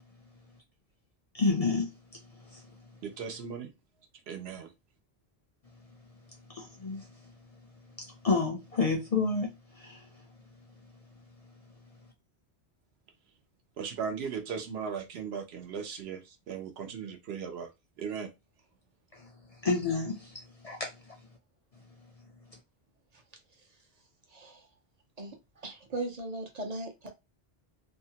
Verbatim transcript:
Amen. The testimony? Amen. Um, oh, praise the Lord. But you can give the testimony I came back in less years, then we'll continue to pray about. Amen. Amen. Praise the Lord. Can I